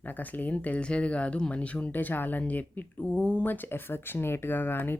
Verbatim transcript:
నాకు అసలు ఏం తెలిసేది కాదు. మనిషి ఉంటే చాలని చెప్పి టూ మచ్ ఎఫెక్షనేట్గా కానీ